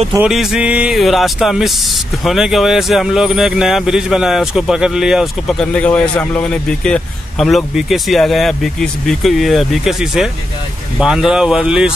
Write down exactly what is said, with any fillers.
तो थोड़ी सी रास्ता मिस होने की वजह से हम लोग ने एक नया ब्रिज बनाया, उसको पकड़ लिया। उसको पकड़ने की वजह से हम लोगों ने बीके हम लोग बीकेसी आ गए हैं। बीकेसी से बांद्रा, वर्ली